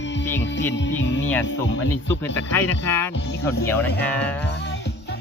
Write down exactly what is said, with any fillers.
ปิ้งซีนปิ้งเนี่ยสมอันนี้ซุปเห็ดตะไคร้นะคะนี่ข้าวเหนียวนะคะ